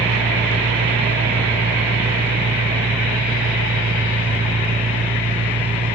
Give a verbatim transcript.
(no speech)